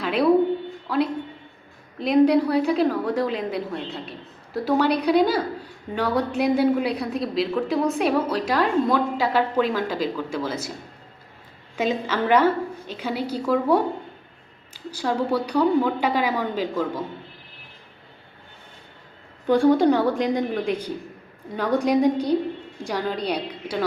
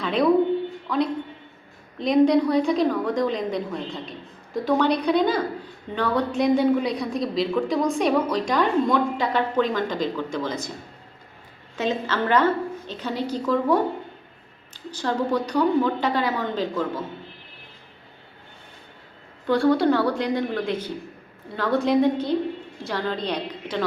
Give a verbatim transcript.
ধারেও অনেক লেনদেন হয়ে থাকে, নগদেও লেনদেন হয়ে থাকে। তো তোমার এখানে না নগদ লেনদেনগুলো এখান থেকে বের করতে বলছে এবং ওইটার মোট টাকার পরিমাণটা বের করতে বলেছে। তাহলে আমরা এখানে কি করব, সর্বপ্রথম মোট টাকার অ্যামাউন্ট বের করব। প্রথমত নগদ লেনদেনগুলো দেখি। নগদ লেনদেন কি? জানুয়ারি এক, এটা